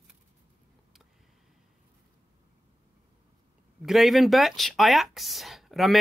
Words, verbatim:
Gravenberch, Ajax, Ramel.